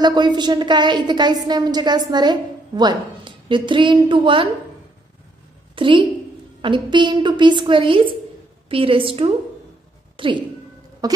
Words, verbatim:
Coefficient काय आहे, इथे काहीच नाही म्हणजे काय असणार आहे वन. म्हणजे थ्री इंटू वन थ्री आणि P into P square is P raise to three.